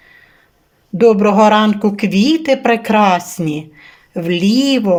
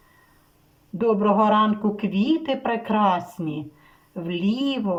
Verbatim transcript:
Доброго ранку, квіти прекрасні, вліво,